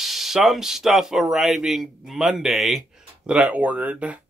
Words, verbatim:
some stuff arriving Monday that I ordered.